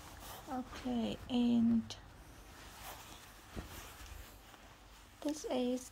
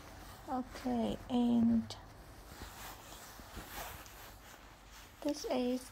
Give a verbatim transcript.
Okay, and this is